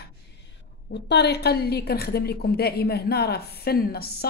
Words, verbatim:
والطريقه اللي كنخدم لكم دائما هنا راه فن الصح